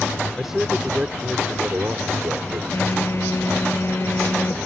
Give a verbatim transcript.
I say the direct connection that alone is what makes it special.